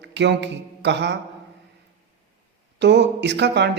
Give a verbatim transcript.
क्यों कहा, तो इसका कारण